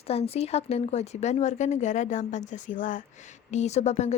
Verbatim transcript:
substansi hak dan kewajiban warga negara dalam Pancasila. Di sebab yang